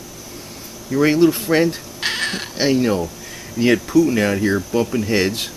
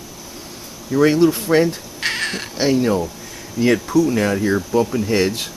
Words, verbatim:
You ready, little friend? I know. And you had Putin out here bumping heads.